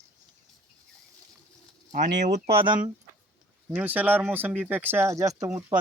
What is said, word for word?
आणि उत्पादन new seller मोसंबीपेक्षा जास्त उत्पादन